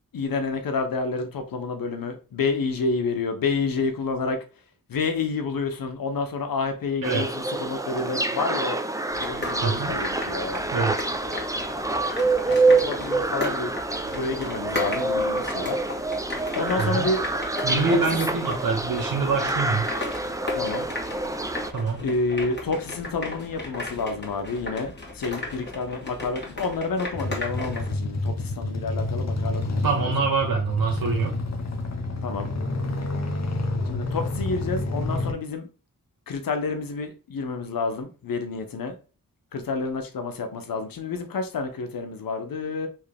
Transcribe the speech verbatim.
i'den n'e kadar değerlerin toplamına bölümü B I J'yi veriyor. B I J'yi kullanarak V I'yi buluyorsun. Ondan sonra A H P'ye gidiyorsun. sıfır nokta bir'e var mı? Evet. Buraya girmemiz lazım. Ondan sonra bir Bilmeyi ben yapayım hatta. Şimdi başlayayım. Tamam. Ee, Topsis'in tanımının yapılması lazım abi yine. Şey, bir iki tane makale. Onları ben okumadım. Yalan olmasın şimdi. Topsis tanımıyla alakalı makale. Tamam, onlar var bende. Ondan sorun yok. Tamam. Şimdi Topsis'e gireceğiz. Ondan sonra bizim kriterlerimizi bir girmemiz lazım. Veri niyetine. Kriterlerin açıklaması yapması lazım. Şimdi bizim kaç tane kriterimiz vardı?